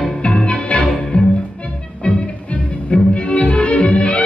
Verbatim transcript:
(no speech)